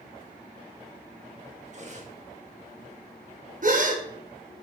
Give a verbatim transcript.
(no speech)